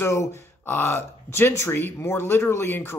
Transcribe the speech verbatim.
So uh, Gentry, more literally and correctly,